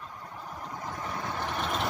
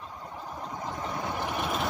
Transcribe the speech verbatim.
(no speech)